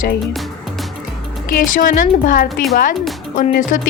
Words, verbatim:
चाहिए। केशवानंद भारतीवाद उन्नीस सौ